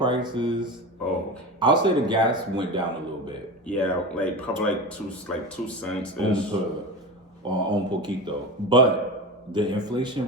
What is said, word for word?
prices. Oh, I'll say the gas went down a little bit. Yeah, like probably like two, like two cents. Un, un poquito, but the inflation